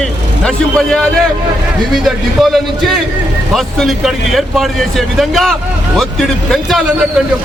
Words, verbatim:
నశింపజేయాలి. వివిధ డిపోల నుంచి బస్సులు ఇక్కడికి ఏర్పాటు చేసే విధంగా ఒత్తిడి పెంచాలన్నటువంటి